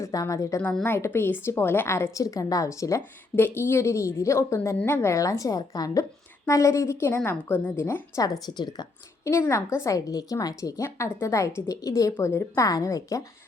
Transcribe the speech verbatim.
എടുത്താൽ മതി കേട്ടോ. നന്നായിട്ട് പേസ്റ്റ് പോലെ അരച്ചെടുക്കേണ്ട ആവശ്യമില്ല. ഇത് ഈ ഒരു രീതിയിൽ ഒട്ടും തന്നെ വെള്ളം ചേർക്കാണ്ട് നല്ല രീതിക്ക് തന്നെ നമുക്കൊന്ന് ഇതിനെ ചതച്ചിട്ടെടുക്കാം. ഇനി ഇത് നമുക്ക് സൈഡിലേക്ക് മാറ്റി വയ്ക്കാം. അടുത്തതായിട്ട് ഇത് ഇതേപോലെ ഒരു പാന് വയ്ക്കാം.